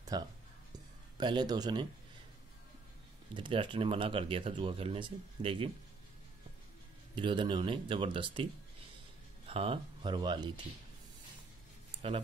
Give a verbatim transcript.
था। पहले तो उसने धृतराष्ट्र ने मना कर दिया था जुआ खेलने से, लेकिन दुर्योधन ने उन्हें जबरदस्ती हाँ भरवा ली थी।